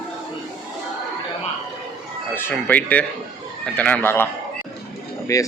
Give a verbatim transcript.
Rest room போயிட்டு என்னன்னு பார்க்கலாம். அப்படியே